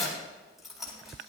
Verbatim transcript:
(no speech)